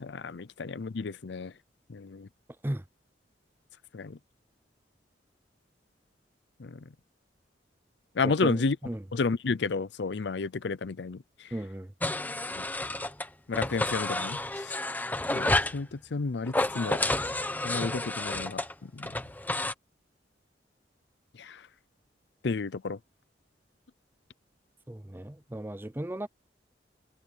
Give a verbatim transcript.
ああ、三木谷は無理ですね。うん。さすがに。うん。あ、もちろん授業ももちろん見るけど、そう、今言ってくれたみたいに。うんうん。楽天強みたいなね。そういった強みもありつつも、あんまり動けてないのが。うん、いやっていうところ。そうね。だからまあ自分の中